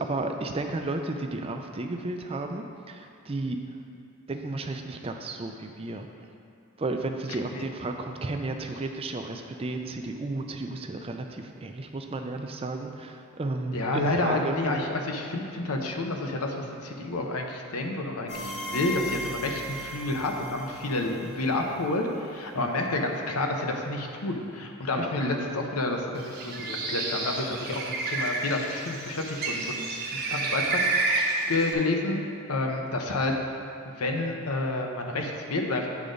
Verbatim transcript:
Aber ich denke an Leute, die die AfD gewählt haben, die denken wahrscheinlich nicht ganz so wie wir. Weil wenn für die AfD in Frage kommt, käme ja theoretisch ja auch S P D, C D U, C D U ist ja relativ ähnlich, muss man ehrlich sagen. Ähm, ja, leider eigentlich nicht. Also ich finde find halt schon, dass es ja das, was die C D U auch eigentlich denkt und auch eigentlich will, dass sie ja so einen rechten Flügel hat und damit viele Wähler abholt. Aber man merkt ja ganz klar, dass sie das nicht tun. Und da habe ich mir letztens auch wieder das, das, das letzte Mal, dass ich auch das Thema Wählersystem beschäftigt und so einen Beitrag gelesen, ähm, dass halt, wenn äh, man rechts wählt, bleibt